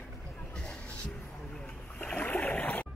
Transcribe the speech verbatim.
(no speech)